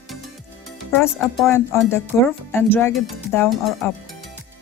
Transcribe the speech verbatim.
Press a point on the curve and drag it down or up.